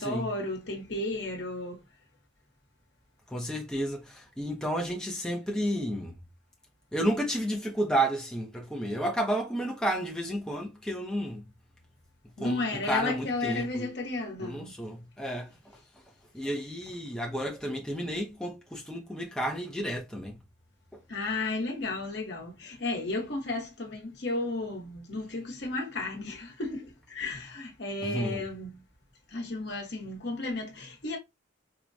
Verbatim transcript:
Sim. tempero. Com certeza. E então a gente sempre. Eu nunca tive dificuldade assim pra comer. Eu acabava comendo carne de vez em quando, porque eu não. Como não era, carne ela há muito que eu tempo. Era vegetariana. Eu não sou. É. E aí, agora que também terminei, costumo comer carne direto também. Ah, legal, legal. É, eu confesso também que eu não fico sem uma carne. É, uhum. Acho assim, um complemento. E